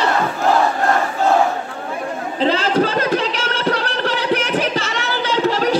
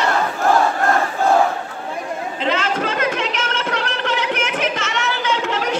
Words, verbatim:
রাজপথে থেকে আমরা প্রমাণ করে দিয়েছি দালালদের ভবিষ্যৎ